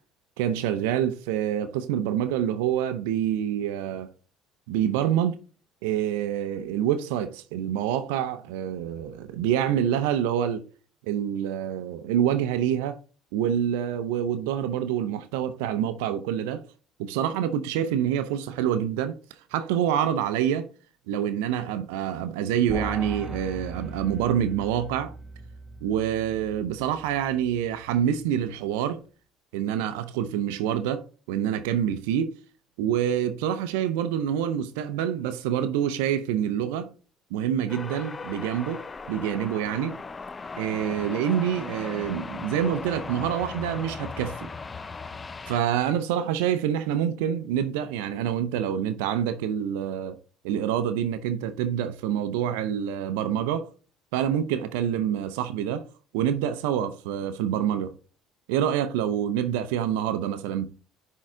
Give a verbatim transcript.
كان شغال في قسم البرمجة اللي هو بي آه، بيبرمج آه، الويب سايتس، المواقع، آه، بيعمل لها اللي هو ال- ال- آه، الواجهة ليها وال- والظهر برضو والمحتوى بتاع الموقع وكل ده. وبصراحة أنا كنت شايف إن هي فرصة حلوة جدا. حتى هو عرض عليا لو إن أنا أبقى أبقى زيه، يعني آه، أبقى مبرمج مواقع. وبصراحة يعني حمسني للحوار ان انا ادخل في المشوار ده وان انا اكمل فيه. وبصراحة شايف برضو ان هو المستقبل، بس برضو شايف ان اللغة مهمة جدا بجنبه بجانبه يعني. آه، لاني آه، زي ما قلت لك مهارة واحدة مش هتكفي. فانا بصراحه شايف ان احنا ممكن نبدا، يعني انا وانت، لو ان انت عندك ال- الاراده دي انك انت تبدا في موضوع البرمجه، فانا ممكن اكلم صاحبي ده ونبدا سوا في في البرمجه. ايه رايك لو نبدا فيها النهارده مثلا؟